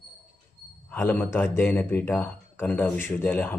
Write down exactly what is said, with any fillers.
ಹಾಲಮತ ಅಧ್ಯಯನ ಪೀಠ ಕನ್ನಡ ವಿಶ್ವವಿದ್ಯಾಲಯ